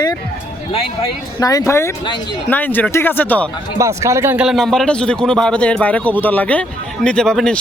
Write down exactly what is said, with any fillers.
Nine five nine zero. ঠিক আছে তো বাস, খালেক আঙ্কেলের নাম্বার এটা, যদি কোনো ভাই এর বাইরে কবুতর লাগে নিতে পারবেন।